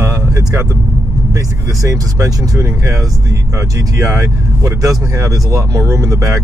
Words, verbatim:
Uh, it's got the basically the same suspension tuning as the uh, G T I. What it doesn't have is a lot more room in the back.